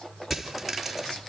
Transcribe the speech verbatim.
(no speech)